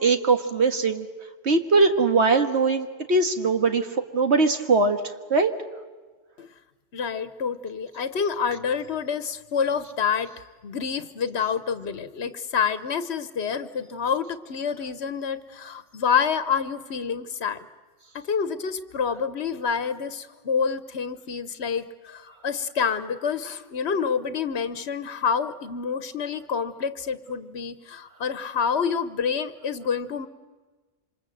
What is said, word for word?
ache of missing people while knowing it is nobody fo- nobody's fault, right? Right, totally. I think adulthood is full of that grief without a villain. Like sadness is there without a clear reason that why are you feeling sad? I think which is probably why this whole thing feels like a scam because you know nobody mentioned how emotionally complex it would be or how your brain is going to